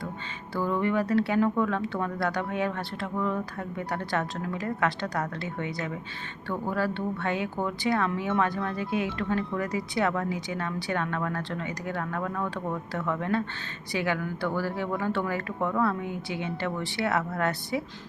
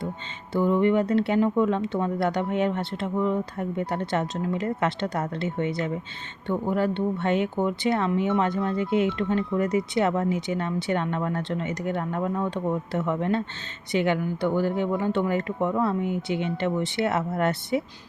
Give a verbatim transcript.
থাকতো। তো রবিবার দিন কেন করলাম, তোমাদের দাদা ভাই আর ভাসু ঠাকুরও থাকবে, তাহলে চারজনে মিলে কাজটা তাড়াতাড়ি হয়ে যাবে। তো ওরা দু ভাইয়ে করছে, আমিও মাঝে মাঝে গিয়ে একটুখানি করে দিচ্ছি, আবার নিচে নামছে রান্নাবান্নার জন্য। এদিকে রান্নাবান্নাও তো করতে হবে না, সেই কারণে তো ওদেরকে বললাম তোমরা একটু করো, আমি চিকেনটা বসিয়ে আবার আসছি।